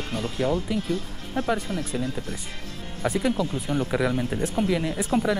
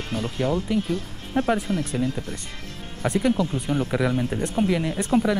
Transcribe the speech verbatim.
tecnología All Thank You me parece un excelente precio. Así que en conclusión, lo que realmente les conviene es comprar